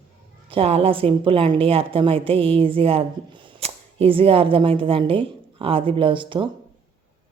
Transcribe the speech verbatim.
చాలా సింపుల్ అండి, అర్థమైతే ఈజీగా ఈజీగా అర్థమవుతుందండి ఆది బ్లౌజ్తో.